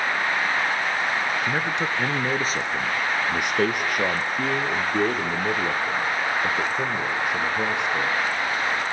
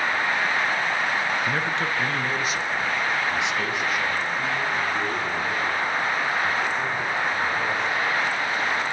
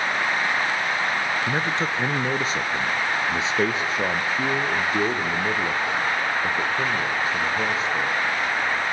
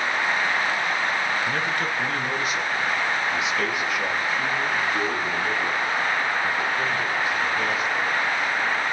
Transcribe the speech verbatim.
He never took any notice of them, and his face shone pure and good in the middle of them, like a primrose in a hailstorm.